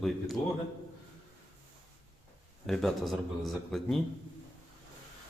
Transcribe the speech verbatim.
Підлоги. Ребята зробили закладні.